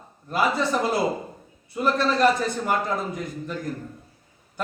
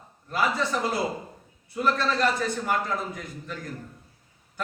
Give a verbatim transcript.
రాజ్యసభలో చులకనగా చేసి మాట్లాడడం చేసి జరిగింది.